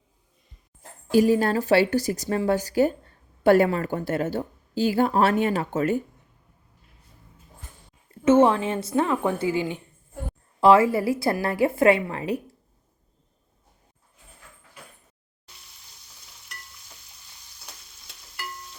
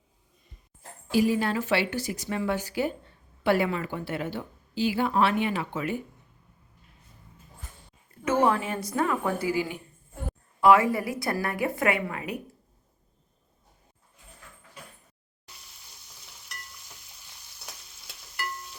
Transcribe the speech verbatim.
ಇಲ್ಲಿ ನಾನು five to six ಮೆಂಬರ್ಸ್ಗೆ ಪಲ್ಯ ಮಾಡ್ಕೊತಾ ಇರೋದು. ಈಗ ಆನಿಯನ್ ಹಾಕ್ಕೊಳ್ಳಿ. ಟೂ ಆನಿಯನ್ಸ್ನ ಹಾಕ್ಕೊತಿದ್ದೀನಿ. ಆಯಿಲಲ್ಲಿ ಚೆನ್ನಾಗಿ ಫ್ರೈ ಮಾಡಿ.